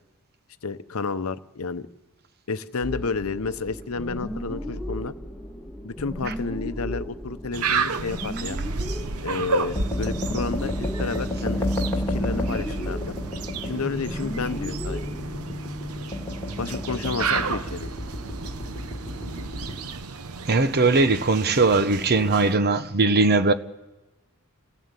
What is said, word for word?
İşte kanallar yani eskiden de böyle değil. Mesela eskiden ben hatırladım çocukluğumda bütün partinin liderleri oturur televizyonda şey yapardı ya. Ee, böyle bir programda hep beraber kendi fikirlerini paylaşırlardı. Şimdi öyle değil. Şimdi ben diyor tabii. Başka konuşamazsa atıyor ki. Evet öyleydi. Konuşuyorlar ülkenin hayrına, birliğine be.